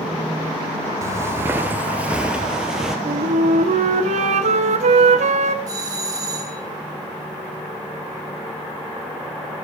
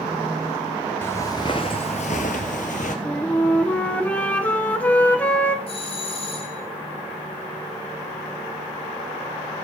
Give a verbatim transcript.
(no speech)